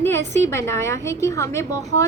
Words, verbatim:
ने ऐसे ही बनाया है कि हमें बहुत